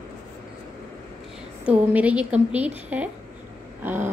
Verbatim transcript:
तो मेरा ये कंप्लीट है। आ,